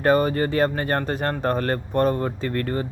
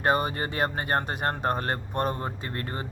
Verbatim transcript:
এটাও যদি আপনি জানতে চান তাহলে পরবর্তী ভিডিও